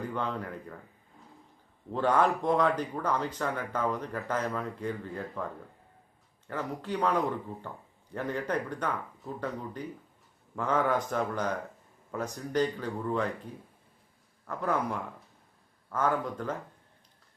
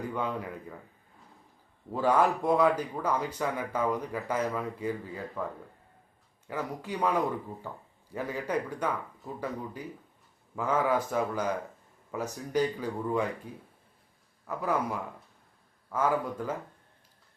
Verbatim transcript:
அறிவாக நினைக்கிறேன். ஒரு ஆள் போகாட்டி கூட அமித்ஷா நட்டா வந்து கட்டாயமாக கேள்வி கேட்பார்கள். ஏன்னா முக்கியமான ஒரு கூட்டம். ஏன்னு கேட்டால் இப்படி தான் கூட்டம் கூட்டி மகாராஷ்டிராவில் பல சிண்டேக்களை உருவாக்கி அப்புறம் ஆரம்பத்தில்